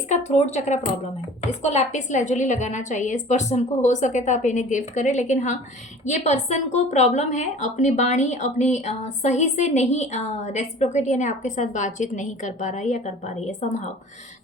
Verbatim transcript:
इसका थ्रोट चक्र प्रॉब्लम है, इसको लैपिस लैजुली लगाना चाहिए इस पर्सन को। हो सके तो आप इन्हें गिफ्ट करें, लेकिन हाँ ये पर्सन को प्रॉब्लम है, अपनी वाणी अपनी आ, सही से नहीं रेसिप्रोकेट यानी आपके साथ बातचीत नहीं कर पा रहा है या कर पा रही है समहाउ।